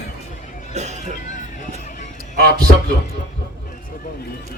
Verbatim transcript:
आप सब लोग